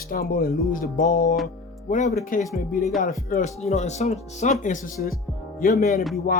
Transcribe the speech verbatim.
stumble and lose the ball, whatever the case may be. They got to, you know, in some some instances, your man would be wide